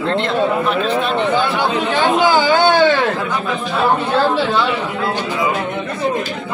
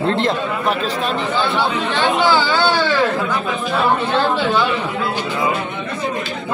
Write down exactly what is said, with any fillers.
media Pakistani